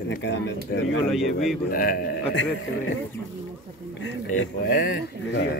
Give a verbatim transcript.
Yo la llevé, a tres te veo. Eso es.